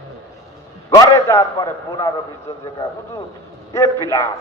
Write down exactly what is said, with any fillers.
ঘরে যাওয়ার পরে পুনরায় বিশ জন যে হুজুর এ প্লাস